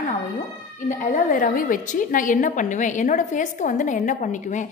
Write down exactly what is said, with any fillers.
பனானாவையும் இந்த அலோவேராவையும் வச்சு நான் என்ன பண்ணுவேன், என்னோட ஃபேஸ்க்கு வந்து நான் என்ன பண்ணிக்குவேன்